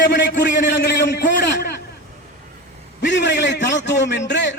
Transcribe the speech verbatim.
நிலங்களிலும் கூட விதிமுறைகளை தளர்த்துவோம் என்று